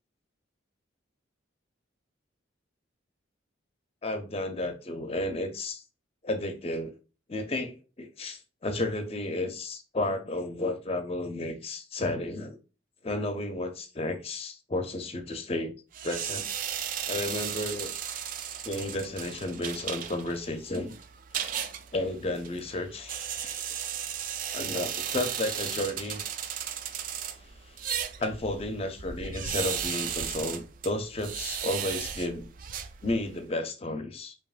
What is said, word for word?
I've done that too, and it's addictive. Do you think uncertainty is part of what travel makes exciting? Not knowing what's next forces you to stay present. I remember planning destination based on conversation rather than research. And uh, it felt like a journey unfolding naturally instead of being controlled. Those trips always give me the best stories.